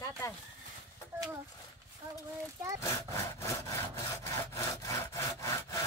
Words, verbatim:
Chết rồi. Ừ, con người chết.